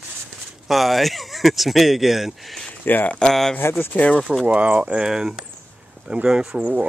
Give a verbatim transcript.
Hi, it's me again. Yeah, uh, I've had this camera for a while and I'm going for a walk.